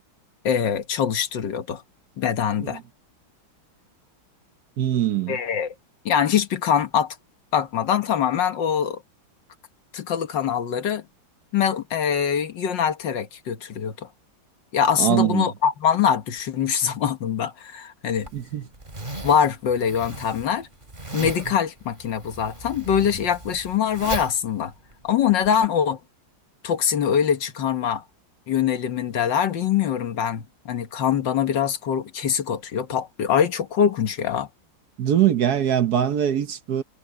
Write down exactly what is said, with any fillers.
e, çalıştırıyordu bedende. E, Hmm. Yani hiçbir kan at akmadan tamamen o tıkalı kanalları mel- e, yönelterek götürüyordu. Ya aslında bunu Anladım. Almanlar düşünmüş zamanında. Hani var böyle yöntemler. Medikal makine bu zaten. Böyle şey- yaklaşımlar var aslında. Ama o neden o toksini öyle çıkarma yönelimindeler bilmiyorum ben. Hani kan bana biraz kor- kesik atıyor, patlıyor. Ay çok korkunç ya. Değil mi? Gel yani ben de hiç böyle